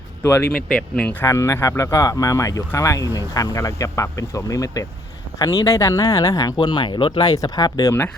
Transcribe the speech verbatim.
ตัวลิมิเต็ดหนึ่งคันนะครับแล้วก็มาใหม่อยู่ข้างล่างอีกหนึ่งคันกำลังจะปรับเป็นโฉมลิมิเต็ดคันนี้ได้ด้านหน้าและหางพวงใหม่รถไล่สภาพเดิมนะ